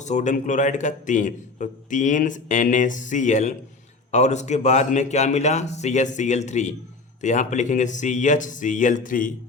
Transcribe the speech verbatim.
sodium chloride का तीन, तो तीन एन ए सी एल और उसके बाद में क्या मिला C H C L three, तो यहाँ पर लिखेंगे C H C L three